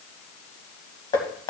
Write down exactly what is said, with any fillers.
(no speech)